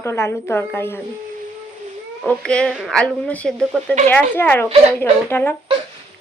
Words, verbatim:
পটল আলুর তরকারি হবে। ওকে আলুগুলো সেদ্ধ করতে দেওয়া আছে আর ওকে ওই যে ওঠালাম